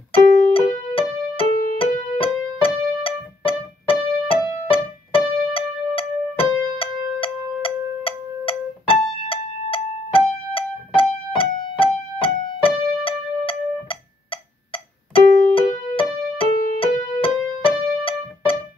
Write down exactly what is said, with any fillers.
(no speech)